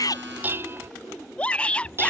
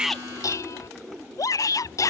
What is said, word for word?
What are you doing?